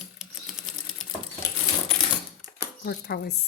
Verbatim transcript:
Ortalığı